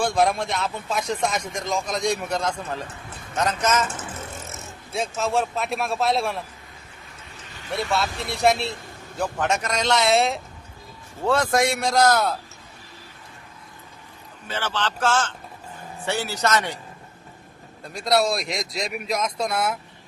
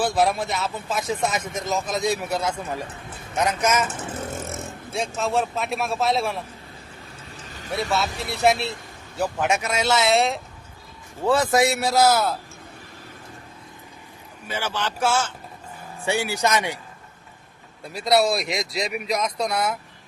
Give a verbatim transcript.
दिवसभरामध्ये आपण पाचशे सहाशे तरी लोकांना जय मगर असं म्हणलं. कारण का देख पावर पाठीमागं पाहिलं मला मेरी बाप की निशानी जो फड़क रहा है वो सही मेरा मेरा बाप का सही निशान है. तर मित्र हो हे जय भीम जो असतो ना